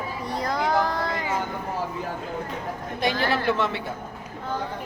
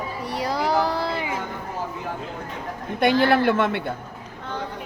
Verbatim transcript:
Yun. Hintayin nyo lang lumamig ah. Okay.